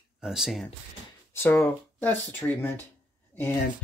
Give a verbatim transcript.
uh, sand. So that's the treatment. And